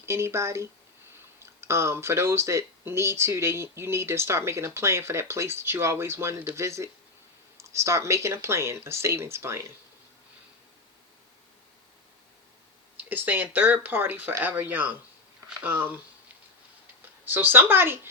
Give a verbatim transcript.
anybody. Um, for those that need to, they you need to start making a plan for that place that you always wanted to visit. Start making a plan, a savings plan. It's saying third party forever young. Um, so somebody,